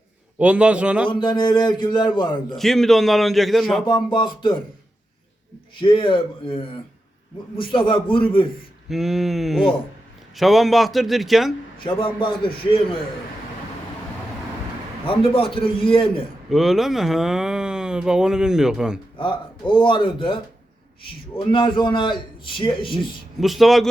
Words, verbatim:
Ondan sonra? Ondan evvelkiler vardı. Kimdi ondan öncekiler? Şaban Baktır. Şey, e, Mustafa Gürbüz. Hmm. O. Şaban Baktır derken? Şaban Baktır şey mi? Hamdi Baktır'ın yeğeni. Öyle mi? Ha, bak onu bilmiyorum ben. Ha, o vardı. Ondan sonra şey, Mustafa